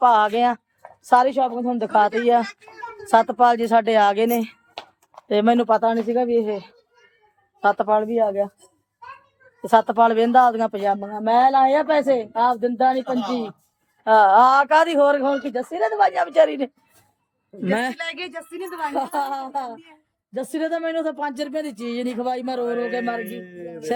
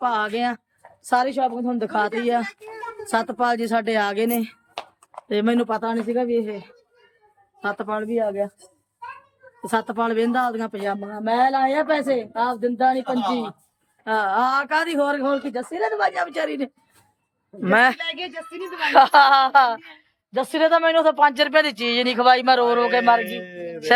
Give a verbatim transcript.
ਆਪਾਂ ਆ ਗਏ ਆ, ਸਾਰੀ ਸ਼ਾਪਿੰਗ ਤੁਹਾਨੂੰ ਦਿਖਾਤੀ ਆ। ਸਤਪਾਲ ਜੀ ਸਾਡੇ ਆ ਗਏ ਨੇ ਤੇ ਮੈਨੂੰ ਪਤਾ ਨਹੀਂ ਸੀਗਾ ਵੀ ਇਹ ਸਤਪਾਲ ਵੀ ਆ ਗਿਆ। ਤੇ ਸਤਪਾਲ ਵਹਿੰਦਾ ਆਪਦੀਆਂ ਪਜਾਮੀਆਂ, ਮੈਂ ਲਾਏ ਆ ਪੈਸੇ, ਆਪ ਦਿੰਦਾ ਨੀ ਪੰਜੀ। ਹਾਂ ਆ ਕਾਹਦੀ ਹੋਰ ਹੋਰ ਕੀ ਜੱਸੀ ਨੇ ਦਵਾਈਆਂ ਵਿਚਾਰੀ ਨੇ, ਮੈਂ ਜੱਸੀ ਨੇ ਦਵਾਈਆਂ ਜੱਸੀ ਨੇ ਤਾਂ ਮੈਨੂੰ ਤਾਂ ਪੰਜ ਰੁਪਏ ਦੀ ਚੀਜ਼ ਨੀ ਖਵਾਈ, ਮੈਂ ਰੋ ਰੋ ਕੇ ਮਰ ਗਈ।